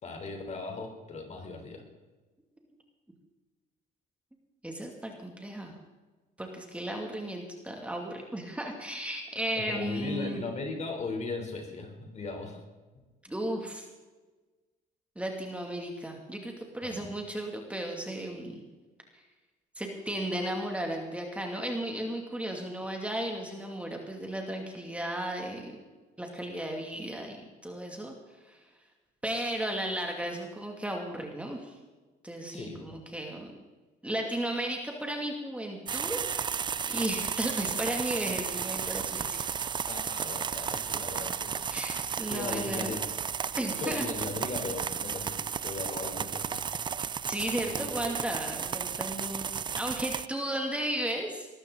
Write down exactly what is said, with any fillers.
para ir de abajo, pero más divertida. Esa está compleja, porque es que el aburrimiento ta aburre. Es como vivir en Em, Latinoamérica o vivir en Suecia, digamos. uf, Latinoamérica. Yo creo que por eso muchos europeos se, mm, se tiende a enamorar de acá, ¿no? Es muy, es muy curioso, uno va allá y uno se enamora pues de la tranquilidad, de la calidad de vida y todo eso, pero a la larga eso como que aburre, ¿no? Entonces sí, Sí, como que mm, Latinoamérica para mi juventud y tal vez para mi vejez me voy para Suecia. ah, bueno, capaz que sí, la verdad que Es una igual buena. vivir en Suecia y Latinoamérica, pero no sé si podría aguardar mucho. Sí, cierto, aguanta, aguanta mucho. Aunque tú, ¿dónde vives?